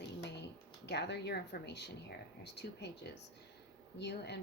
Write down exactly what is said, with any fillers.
that you may gather your information here. There's two pages. You and